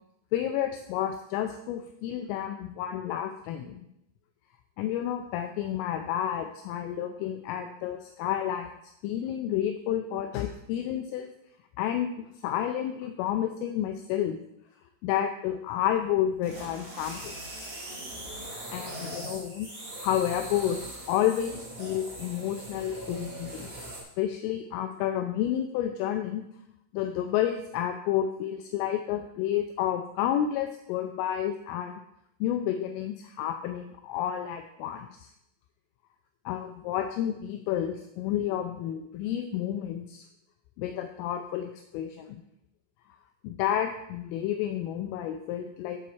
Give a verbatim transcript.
favorite spots just to feel them one last time. And you know, packing my bags and looking at the skylines, feeling grateful for the experiences, and silently promising myself that I would return someday. And you know how airports always feel emotional to me, especially after a meaningful journey. The Dubai's airport feels like a place of countless goodbyes and new beginnings happening all at once. Uh, watching people's only of brief moments with a thoughtful expression. That leaving Mumbai felt like